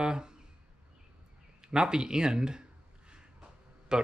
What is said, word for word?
uh, not the end,